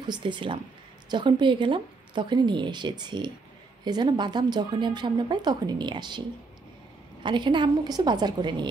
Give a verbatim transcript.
খুঁজতেছিলাম, যখন পেয়ে গেলাম তখনই নিয়ে এসেছি। এই জন্য বাদাম যখনই আমি সামনে পাই তখনই নিয়ে আসি। আর এখানে আম্মু কিছু বাজার করে নিয়ে